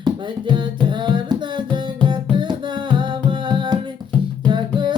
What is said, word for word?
ਮੱਝਾਂ ਚਾਰਦਾ ਜਗਤ ਦਾ ਮਾਣ, ਜਗ